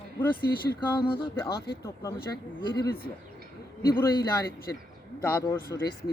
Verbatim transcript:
Burası yeşil kalmalı ve afet toplanacak yerimiz yok. Bir burayı ilan etmişler. Daha doğrusu resmi